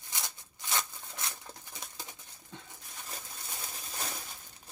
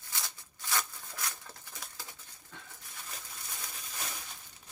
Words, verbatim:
(no speech)